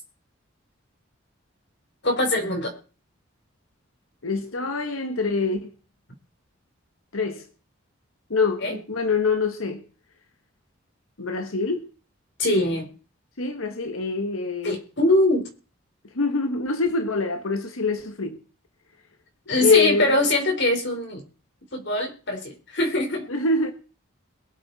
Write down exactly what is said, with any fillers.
Copas del mundo. Estoy entre tres. No, ¿Eh? bueno, no, no sé. ¿Brasil? Sí, Sí, Brasil. Eh, sí. Uh, no soy futbolera, por eso sí le sufrí. sí, Eh, pero siento que es un fútbol parecido.